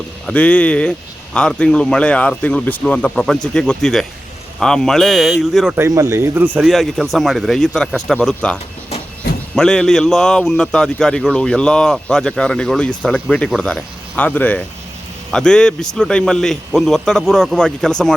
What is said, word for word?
ಅದೇ ಆರು ತಿಂಗಳು ಮಳೆ ಆರು ತಿಂಗಳು ಬಿಸಿಲು ಅಂತ ಪ್ರಪಂಚಕ್ಕೆ ಗೊತ್ತಿದೆ. ಆ ಮಳೆ ಇಲ್ದಿರೋ ಟೈಮಲ್ಲಿ ಇದನ್ನು ಸರಿಯಾಗಿ ಕೆಲಸ ಮಾಡಿದರೆ ಈ ಥರ ಕಷ್ಟ ಬರುತ್ತಾ? ಮಳೆಯಲ್ಲಿ ಎಲ್ಲ ಉನ್ನತ ಅಧಿಕಾರಿಗಳು ಎಲ್ಲ ರಾಜಕಾರಣಿಗಳು ಈ ಸ್ಥಳಕ್ಕೆ ಭೇಟಿ ಕೊಡ್ತಾರೆ. ಆದರೆ ಅದೇ ಬಿಸಿಲು ಟೈಮಲ್ಲಿ ಒಂದು ಒತ್ತಡಪೂರ್ವಕವಾಗಿ ಕೆಲಸ ಮಾಡಿ